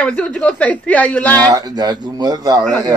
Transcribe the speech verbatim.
See what you gonna say. See how you lie? Nah, that's too much out.